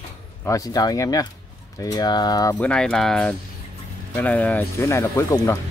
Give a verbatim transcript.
Rồi xin chào anh em nhé. Thì uh, bữa nay là cái là chuyến này là cuối cùng rồi.